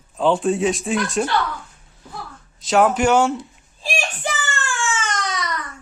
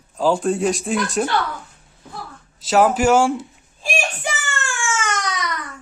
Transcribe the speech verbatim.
altıyı geçtiğin için şampiyon